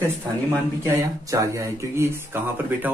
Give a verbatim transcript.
तो स्थानीय मान भी क्या आया, चार आया, क्योंकि कहां पर बैठा